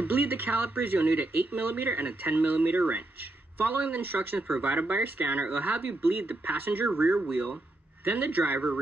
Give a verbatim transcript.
To bleed the calipers, you'll need an eight millimeter and a ten millimeter wrench. Following the instructions provided by your scanner, it will have you bleed the passenger rear wheel, then the driver